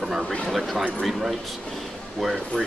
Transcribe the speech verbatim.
from our electronic read writes, where we're